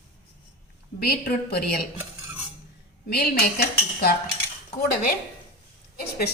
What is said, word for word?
beetroot பொரியல், meal maker சுக்கா, கூடவே special